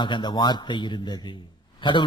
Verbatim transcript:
அந்த வார்த்தை இருந்தது. கடவுள்